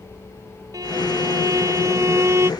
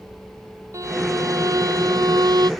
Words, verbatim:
(no speech)